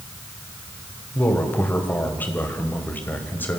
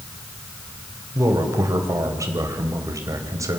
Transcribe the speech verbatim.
Laura put her arms about her mother's neck and said,